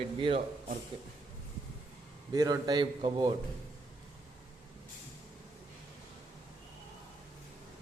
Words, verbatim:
Bureau work, bureau type cupboard.